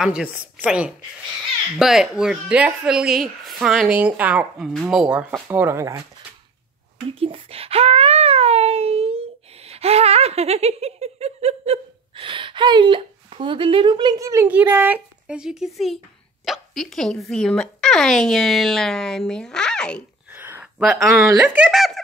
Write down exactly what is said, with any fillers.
I'm just saying. But we're definitely finding out more. Hold on, guys. You can... Hi! Hi! Hi! Pull the little blinky blinky back. As you can see. Oh, you can't see my eye line. Hi! But um, let's get back to